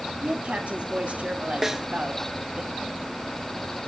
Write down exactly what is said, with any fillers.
He had kept his voice cheerful as he spoke.